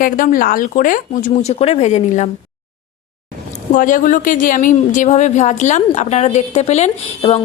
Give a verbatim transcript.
একদম লাল করে মুচমুচে করে ভেজে নিলাম। গজাগুলোকে যে আমি যেভাবে ভাজলাম আপনারা দেখতে পেলেন এবং